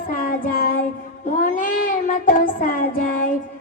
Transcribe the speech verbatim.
সাজায় মনের মতো সাজায়।